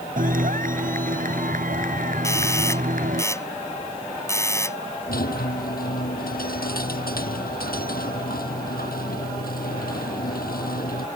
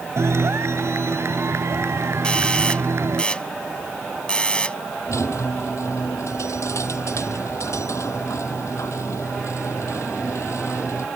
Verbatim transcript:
(no speech)